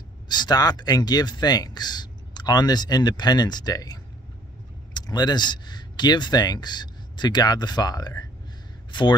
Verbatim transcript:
stop and give thanks on this Independence Day. Let us give thanks to God the Father for